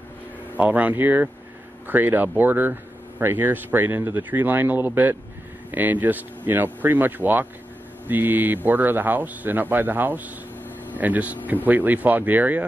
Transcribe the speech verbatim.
all around here, create a border right here, spray it into the tree line a little bit, and just, you know, pretty much walk the border of the house and up by the house and just completely fog the area.